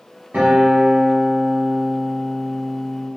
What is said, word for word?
(no speech)